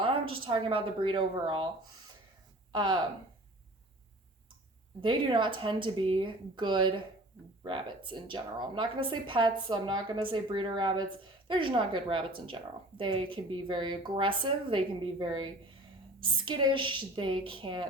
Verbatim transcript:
I'm just talking about the breed overall. Um, they do not tend to be good rabbits in general. I'm not going to say pets. I'm not going to say breeder rabbits. They're just not good rabbits in general. They can be very aggressive. They can be very skittish. They can